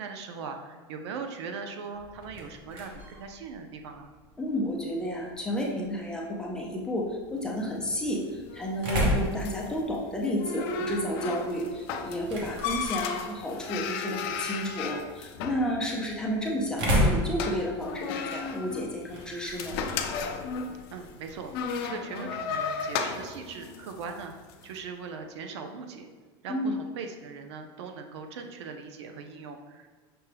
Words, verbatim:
在的时候啊，有没有觉得说他们有什么让你更加信任的地方呢？嗯，我觉得呀，权威平台呀会把每一步都讲得很细，还能呀用大家都懂的例子不制造焦虑，也会把风险啊和好处都说得很清楚。那是不是他们这么详细，就是为了防止大家误解健康知识呢？嗯，没错，这个权威平台呢解释的细致客观呢，就是为了减少误解，让不同嗯，背景的人呢都能够正确的理解和应用。